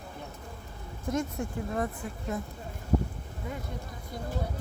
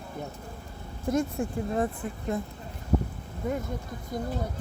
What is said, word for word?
тридцать и двадцать пять.